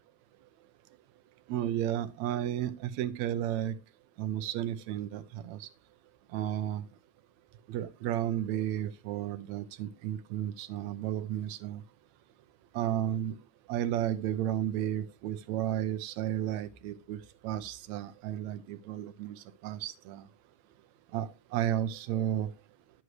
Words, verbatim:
Oh yeah, I I think I like almost anything that has uh, gr- ground beef or that in- includes uh, bolognese. Um, I like the ground beef with rice. I like it with pasta. I like the bolognese pasta. Uh, I also